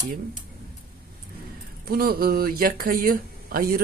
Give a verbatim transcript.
Bunu e, yakayı ayırıp